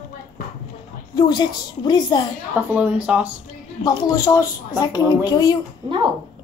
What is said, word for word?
Yo, is that, what is that? Buffalo sauce. Buffalo sauce? Is Buffalo that gonna wings. kill you? No.